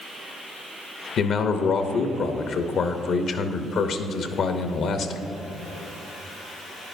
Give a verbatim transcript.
The amount of raw food products required for each hundred persons is quite inelastic.